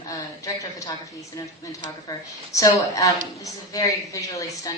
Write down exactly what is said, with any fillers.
uh, director of photography, cinematographer. So um, this is a very visually stunning